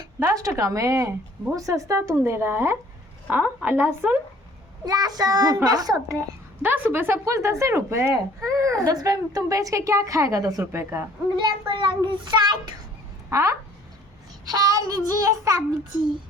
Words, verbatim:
दस टका में बहुत सस्ता तुम दे रहा है। हाँ, और लहसुन लहसुन दस रुपए दस रुपए सब कुछ दस रुपए। हाँ। दस रुपए में तुम बेच के क्या खाएगा दस रुपए का? हाँ, है लीजिए सब्जी।